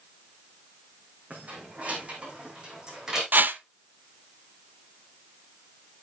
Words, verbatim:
(no speech)